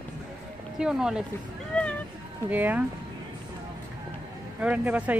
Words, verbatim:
¿Sí o no, Alexis? Ya. Yeah. Ahora, ¿qué pasa ahí?